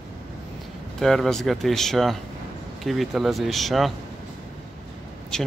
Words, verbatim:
tervezgetéssel, kivitelezéssel